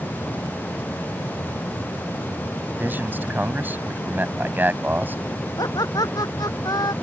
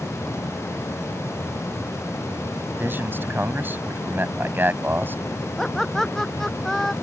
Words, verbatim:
Petitions to Congress, which were met by gag laws.